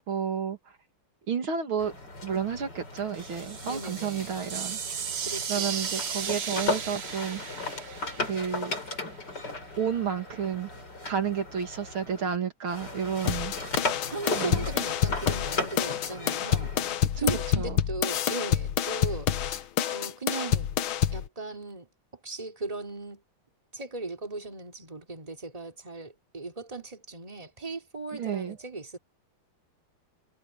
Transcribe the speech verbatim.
뭐 인사는 뭐 물론 하셨겠죠. 이제 "어 네네네. 감사합니다." 이런. 그러면 이제 거기에 더해서 좀 그 온 만큼 가는 게 또 있었어야 되지 않을까 요런 네. 그쵸, 음 근데 그쵸. 또 예 또 어 그냥 약간 혹시 그런 책을 읽어 보셨는지 모르겠는데 제가 잘 읽었던 책 중에 Pay Forward라는 네. 책이 있었